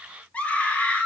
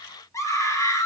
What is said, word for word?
(no speech)